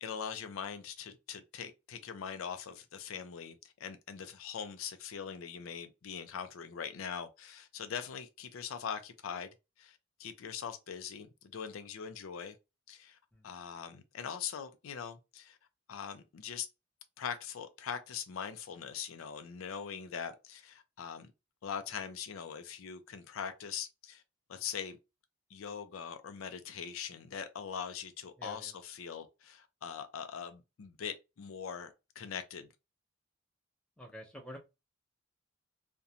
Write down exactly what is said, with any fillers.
it allows your mind to to take take your mind off of the family and and the homesick feeling that you may be encountering right now. So definitely keep yourself occupied, keep yourself busy, doing things you enjoy, Mm. um, and also, you know, um, just practical practice mindfulness. You know, knowing that um, a lot of times, you know, if you can practice, let's say, yoga or meditation, that allows you to Yeah, yeah. also feel uh, a, a bit more connected. Okay, so what